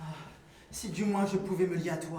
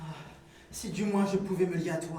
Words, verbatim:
Si du moins je pouvais me lier à toi.